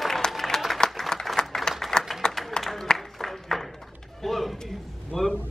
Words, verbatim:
Blue. Blue.